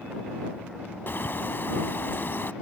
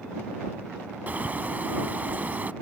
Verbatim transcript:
(no speech)